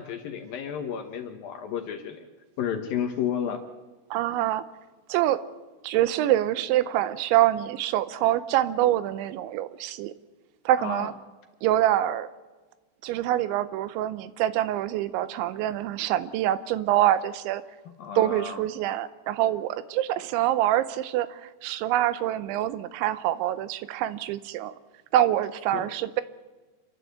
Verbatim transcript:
绝区零呗，因为我没怎么玩过绝区零，或者听说了。啊，就绝区零是一款需要你手操战斗的那种游戏，它可能有点儿。就是它里边，比如说你在战斗游戏里比较常见的，像闪避啊、震刀啊这些，都会出现。然后我就是喜欢玩，其实实话说也没有怎么太好好的去看剧情，但我反而是被